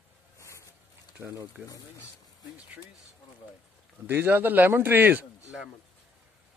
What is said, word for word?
Turned out good. These, these trees, what are they? These are the lemon trees. Lemon.